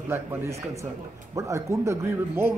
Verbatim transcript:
black money is concerned. But I couldn't agree with more